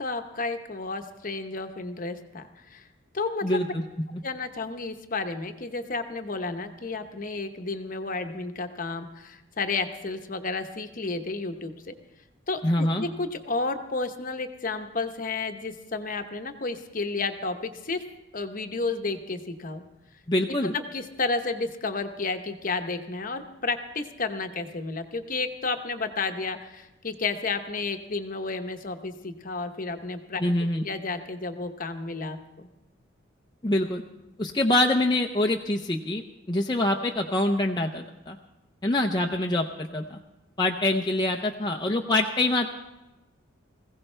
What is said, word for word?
तो आपका एक वास्ट रेंज ऑफ इंटरेस्ट था। तो मतलब मैं बिल्कुल। जानना चाहूँगी इस बारे में कि जैसे आपने बोला ना कि आपने एक दिन में वो एडमिन का काम, सारे एक्सेल्स वगैरह सीख लिए थे यूट्यूब से। तो हाँ, ऐसे हाँ। कुछ और पर्सनल एग्ज़ाम्पल्स हैं जिस समय आपने ना कोई स्किल या टॉपिक सिर्फ़ अ, वीडियोज़ देख के सीखा हो? कि बिल्कुल। मतलब किस तरह से डिस्कवर किया कि क्या देखना है और प्रैक्टिस करना कैसे मिला? क्योंकि एक तो आपने बता दिया कि कैसे आपने एक दिन में वो एमएस ऑफिस सीखा और फिर आपने हुँ, हुँ, प्रैक्टिस हुँ। किया जाके जब वो काम मिला आपको। बिल्कुल। उसके बाद मैंने और एक चीज़ सीखी, जैसे वहाँ पे एक अकाउंटेंट आता था, है ना? जहाँ पे मैं जॉब करता था। पार्ट टाइम के लिए आता था और वो पार्ट टाइम आ